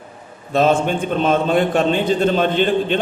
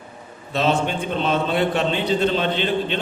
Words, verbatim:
ਦਾਸ ਬੇਨਤੀ ਪਰਮਾਤਮਾ ਅੱਗੇ ਕਰਨੀ ਜਿੱਧਰ ਮਰਜ਼ੀ ਜਿਹੜਾ